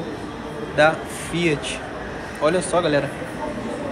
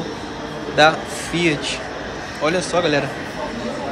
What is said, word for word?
da Fiat. Olha só, galera.